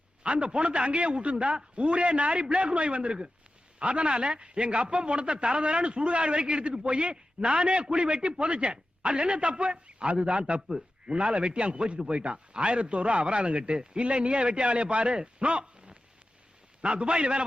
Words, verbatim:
அந்த பணத்தை அங்கேயே விட்டுருந்தா ஊரே நாரி பிளேக் நோய் வந்திருக்கு. அதனால எங்க அப்பன் பணத்தை தரதரான்னு சுடுகாடு வரைக்கும் எடுத்துட்டு போய் நானே குழி வெட்டி புதைச்சேன். அது என்ன தப்பு? அதுதான் தப்பு. உன்னால வெட்டியான் கோச்சிட்டு போயிட்டான். ஆயிரத்தோரு ரூபா அபராதம் கட்டு, இல்ல நீயே வெட்டியா வேலையை பாரு. நோ, நான் துபாயில வேலை